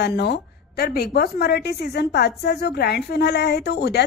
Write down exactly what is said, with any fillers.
तर big boss Marathi season पाच चा जो ग्रँड फिनाले आहे तो उद्या